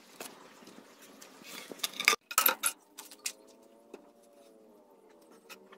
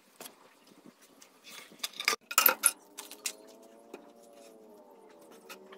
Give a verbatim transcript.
(no speech)